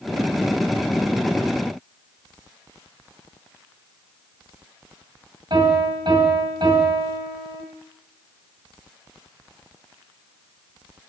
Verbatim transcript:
(no speech)